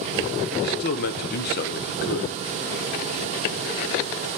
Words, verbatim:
Still meant to do something good.